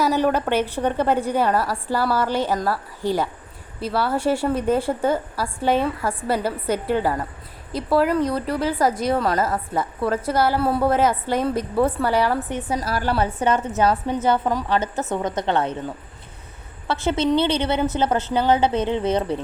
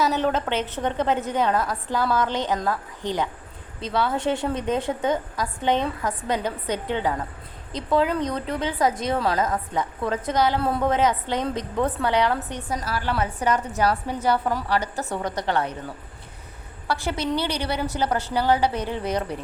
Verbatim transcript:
ചാനലിലൂടെ പ്രേക്ഷകർക്ക് പരിചിതയാണ് അസ്ല മാർലി എന്ന ഹില. വിവാഹശേഷം വിദേശത്ത് അസ്ലയും ഹസ്ബൻഡും സെറ്റിൽഡാണ്. ഇപ്പോഴും യൂട്യൂബിൽ സജീവമാണ് അസ്ല. കുറച്ചു കാലം മുമ്പ് വരെ അസ്ലയും ബിഗ് ബോസ് മലയാളം സീസൺ ആറിലെ മത്സരാർത്ഥി ജാസ്മിൻ ജാഫറും അടുത്ത സുഹൃത്തുക്കളായിരുന്നു. പക്ഷെ പിന്നീട് ഇരുവരും ചില പ്രശ്നങ്ങളുടെ പേരിൽ വേർപിരിഞ്ഞു.